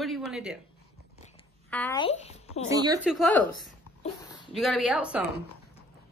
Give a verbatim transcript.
What do you want to do? I... See, you're too close. You got to be out some.